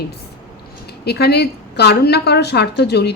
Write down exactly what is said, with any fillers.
এখানে কারোর না কারো স্বার্থ জড়িত